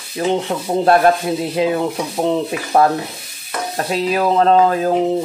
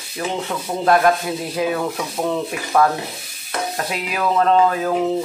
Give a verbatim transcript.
yung sugpong dagat, hindi siya yung sugpong fish pond. Kasi yung ano, yung